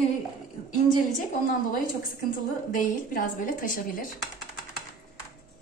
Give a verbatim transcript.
inceleyecek. Ondan dolayı çok sıkıntılı değil. Biraz böyle taşabilir.